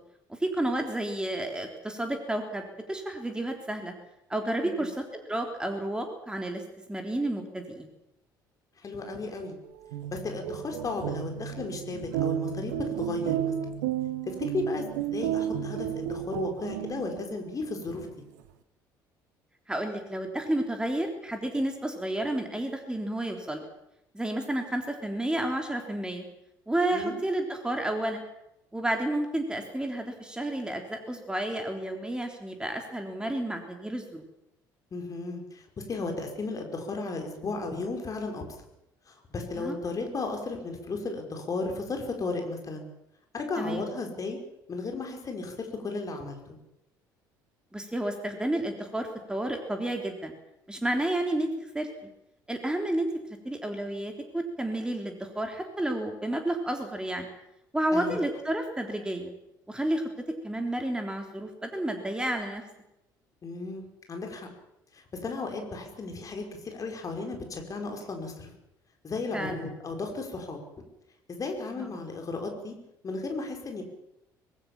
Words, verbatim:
وفي قنوات زي اقتصاد الكوكب بتشرح فيديوهات سهلة، أو جربي إمم، كورسات إدراك أو رواق عن الاستثماريين المبتدئين. حلو أوي، أوي. بس الادخار صعب لو الدخل مش ثابت أو المصاريف بتتغير مثلًا. تفتكري بقى إزاي أحط هدف ادخار واقعي كده والتزم بيه في الظروف دي؟ هاقول لِك لو الدخل متغير حددي نسبة صغيرة من أي دخل إن هو يوصل لِك، زي مثلًا خمسة في المية أو عشرة في المية إمم. وحطيه للادخار أولًا، وبعدين ممكن تقسّمي الهدف الشهري لأجزاء أسبوعية أو يومية عشان يبقى أسهل ومرن مع تغيير الظروف. اهم. بُصّي، هو تقسيم الادخار على أسبوع أو يوم فعلًا أبسط، بس لو أها، اضطريت بقى أصرف من فلوس الادخار في ظرف طارئ مثلًا، أرجع تمام. أعوّضها إزاي من غير ما أحس إني خسرت كل اللي عملته؟ بُصّي، هو استخدام الادخار في الطوارئ طبيعي جدًا، مش معناه يعني إن أنتِ خسرتِ، الأهم إن أنتِ ترتّبي أولوياتِك وتكمّلي الادخار حتى لو بمبلغ أصغر يعني، وعوّضي اللي أيوه. اتصرف تدريجيًا، وخلّي خطتِك كمان مرنة مع الظروف بدل ما تضيّقي على نفسِك. إمم، عندِك حق. بس أنا أوقات باحس إن في حاجات كتير أوي حوالينا بتشجعنا أصلًا نصرف، زي العروض فعلًا، أو ضغط الصحاب. إزاي أتعامل آه. مع الإغراءات دي من غير ما أحس إني